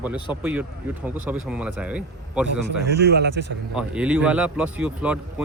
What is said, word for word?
भने सबै यो यो ठाउँको सबै सम्म मलाई चाहियो है पर्सिसन चाहियो हेलीवाला चाहिँ छ हेलीवाला प्लस यो फ्लड